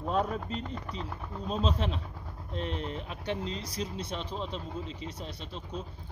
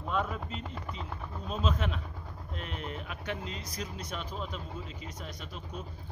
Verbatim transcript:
waan rabbiin ittiin uumama kana akka inni sirni isaa to'atamu godhe keessaa isa tokko